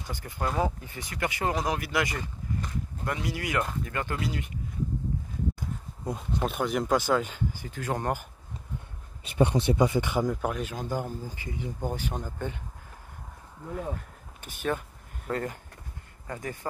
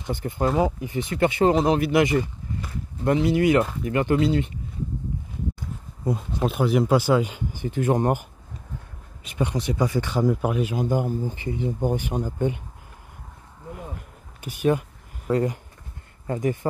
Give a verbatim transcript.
Parce que vraiment il fait super chaud et on a envie de nager. Bain de minuit là, il est bientôt minuit. Bon, pour le troisième passage, c'est toujours mort. J'espère qu'on s'est pas fait cramer par les gendarmes ou qu'ils ont pas reçu un appel. Qu'est-ce qu'il y a? Oui, à des femmes.